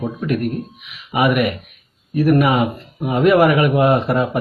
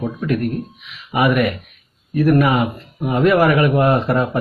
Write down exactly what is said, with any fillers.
ಕೊಟ್ಬಿಟ್ಟಿದ್ದೀವಿ. ಆದರೆ ಇದನ್ನು ಅವ್ಯವಹಾರಗಳಿಗೋಸ್ಕರ